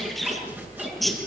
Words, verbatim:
(no speech)